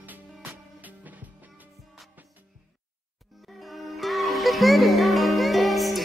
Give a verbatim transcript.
Better.